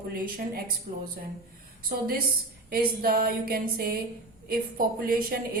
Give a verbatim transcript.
population explosion. So this is the, you can say, if population